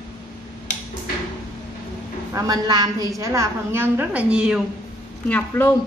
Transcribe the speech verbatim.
Và mình làm thì sẽ là phần nhân rất là nhiều, ngập luôn.